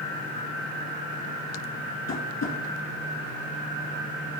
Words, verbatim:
(no speech)